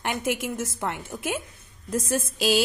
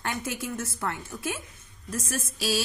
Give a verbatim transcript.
I am taking this point. Okay, this is A.